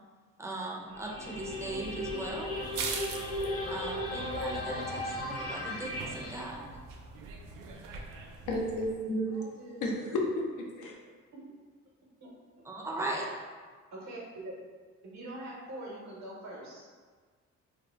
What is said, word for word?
uh, up to this stage as well. Um, anybody got a testimony about the goodness of God? All right. Okay, if you don't have four, you can go first.